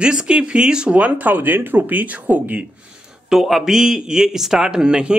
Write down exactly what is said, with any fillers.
जिसकी fees one thousand rupees होगी। तो अभी ये स्टार्ट नहीं